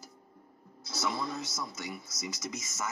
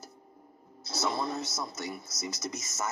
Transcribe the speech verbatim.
Someone or something seems to be silent.